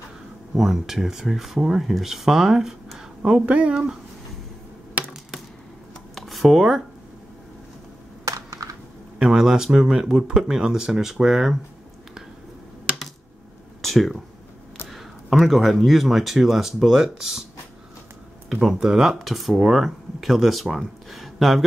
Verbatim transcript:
One, two, three, four. Here's five. Oh, bam. Four. And my last movement would put me on the center square. Two. I'm going to go ahead and use my two last bullets to bump that up to four. Kill this one. Now I've got